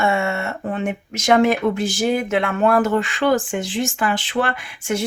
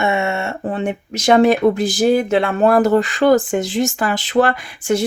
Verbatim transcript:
Euh, on n'est jamais obligé de la moindre chose. C'est juste un choix. C'est juste